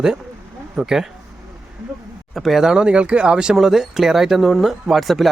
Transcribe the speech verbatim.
അത് ഓക്കെ. അപ്പോൾ ഏതാണോ നിങ്ങൾക്ക് ആവശ്യമുള്ളത് ക്ലിയർ ആയിട്ടൊന്ന് വാട്സപ്പിൽ